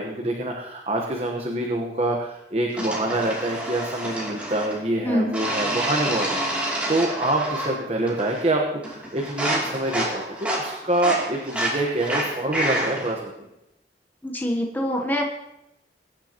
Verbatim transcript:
क्योंकि देखिए ना, आज के समय में सभी लोगों का एक बहाना रहता है कि यार समय नहीं मिलता, ये है, हुँ। वो है, बहाने बहुत हैं। तो आप जैसे आपने पहले बताया कि आप एक नियमित समय देते हैं, तो उसका एक वजह क्या है, फ़ॉर्मूला क्या है, थोड़ा-सा बताइए? जी, तो मैं